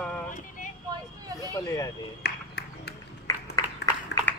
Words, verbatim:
ले आते